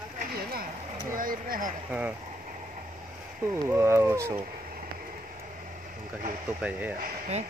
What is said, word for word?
Ah. Uh, bagus tuh. Enggak YouTube aja ya. Hmm?